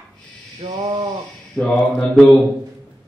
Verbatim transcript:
Shock. Shock. Nandu.